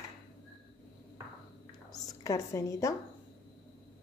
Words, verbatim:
سكر سنيده